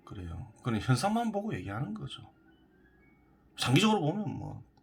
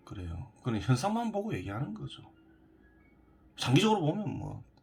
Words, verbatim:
그래요. 그건 현상만 보고 얘기하는 거죠. 장기적으로 보면 뭐